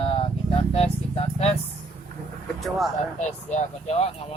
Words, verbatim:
Uh, kita tes, kita tes. Kecoa. Kita tes ya, kecoa nggak